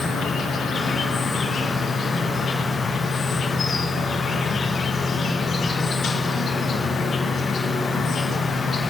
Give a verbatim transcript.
(no speech)